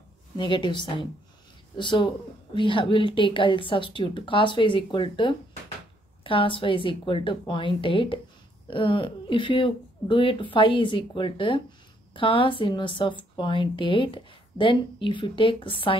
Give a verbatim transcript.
negative sign. So we have, will take, I'll substitute cos phi is equal to cos phi is equal to zero point eight. Uh, if you do it, phi is equal to cos inverse of zero point eight. Then if you take sin